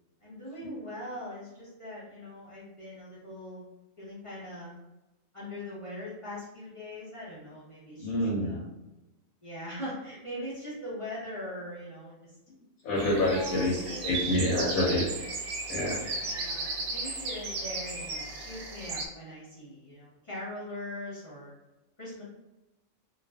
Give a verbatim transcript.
I'm doing well. It's just that, you know, I've been a little feeling kind of under the weather the past few days. I don't know. Maybe it's just the, Mm. yeah, maybe it's just the weather or, you know, just Everybody getting hate me actually. Yeah. yeah, things here and there, you know, cheers me up when I see, you know, carolers or Christmas.